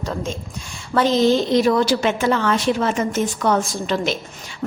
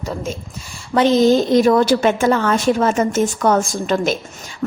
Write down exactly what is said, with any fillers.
మరి ఈరోజు పెద్దల ఆశీర్వాదం తీసుకోవాల్సి ఉంటుంది.